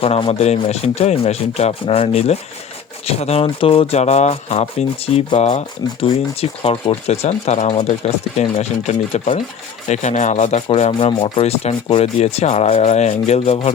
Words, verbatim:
কারণ আমাদের এই মেশিনটা এই মেশিনটা আপনারা নিলে সাধারণত যারা হাফ ইঞ্চি বা দুই ইঞ্চি খড় করতে চান তারা আমাদের কাছ থেকে এই মেশিনটা নিতে পারেন। এখানে আলাদা করে আমরা মোটর স্ট্যান্ড করে দিয়েছি, আড়াই আড়াই অ্যাঙ্গেল ব্যবহার